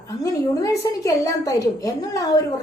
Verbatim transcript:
അങ്ങനെ യൂണിവേഴ്സ് എനിക്ക് എല്ലാം തരും എന്നുള്ള ആ ഒരു